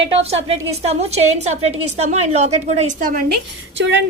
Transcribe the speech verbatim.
Top separate గా ఇస్తాము, chain separate గా ఇస్తాము అండ్ లాకెట్ కూడా ఇస్తామండి. చూడండి